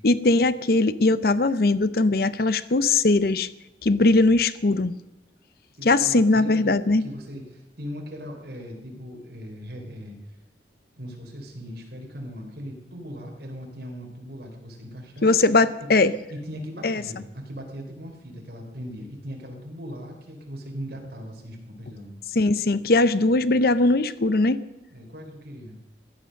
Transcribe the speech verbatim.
E tem aquele, e eu tava vendo também aquelas pulseiras que brilham no escuro, que Tipo uma acende, na verdade, né? que você tem uma que era é, tipo é, re- é, como se fosse assim, esférica não, aquele tubular, era uma, tinha uma tubular que você Que encaixava você bate. e, e É, tinha que é batia. essa. Aqui batia tipo uma fita que ela prendia. E tinha aquela tubular que, que você engatava assim as pontas dela. Sim, sim, que as duas brilhavam no escuro, né? É, qual é que tu queria?